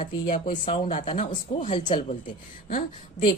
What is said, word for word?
आती या कोई साउंड आता ना, उसको हलचल बोलते हैं। देख